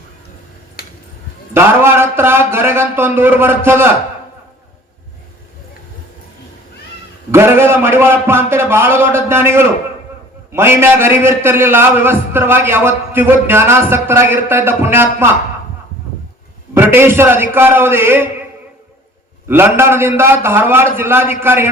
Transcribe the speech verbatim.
ಧಾರವಾಡ ಹತ್ರ ಗರಗಂತ ಒಂದು ಊರು ಬರ್ತದ. ಗರಗದ ಮಡಿವಾಳಪ್ಪ ಅಂತೇಳಿ ಬಹಳ ದೊಡ್ಡ ಜ್ಞಾನಿಗಳು. ಮೈ ಮ್ಯಾಗ ಅರಿವಿರ್ತಿರ್ಲಿಲ್ಲ, ವ್ಯವಸ್ಥಿತವಾಗಿ ಯಾವತ್ತಿಗೂ ಜ್ಞಾನಾಸಕ್ತರಾಗಿರ್ತಾ ಇದ್ದ ಪುಣ್ಯಾತ್ಮ. ಬ್ರಿಟಿಷರ ಅಧಿಕಾರಾವಧಿ ಲಂಡನ್ದಿಂದ ಧಾರವಾಡ ಜಿಲ್ಲಾಧಿಕಾರಿ